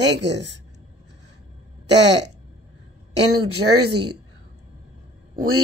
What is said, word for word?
niggas that in New Jersey, we